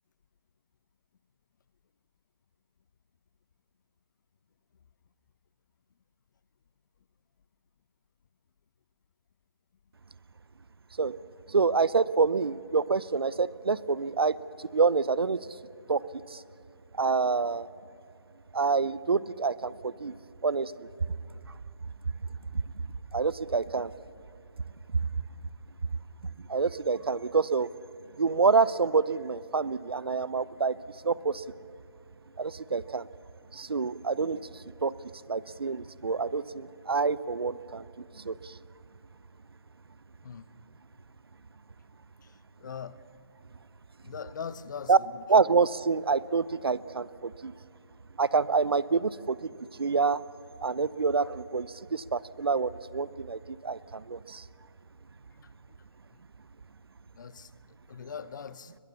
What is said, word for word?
So, so I said for me, your question. I said less for me. I, to be honest, I don't need to talk it. Uh, I don't think I can forgive. Honestly, I don't think I can. I don't think I can because of you murdered somebody in my family, and I am out- like it's not possible. I don't think I can. So I don't need to, to talk it like saying it, but I don't think I, for one, can do such. Uh, that that's that's That, a good. that's one sin I don't think I can forgive. I can I might be able to forgive betrayal and every other thing, but you see this particular one is one thing I think I cannot. That's okay. That that's